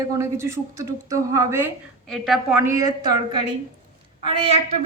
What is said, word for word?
কোনো কিছু শুক্তো টুক্তো হবে। এটা পনিরের তরকারি। আর এই একটা